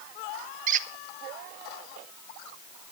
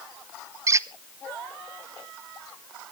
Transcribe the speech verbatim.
(no speech)